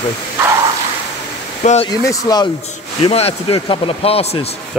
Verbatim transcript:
But you miss loads. You might have to do a couple of passes.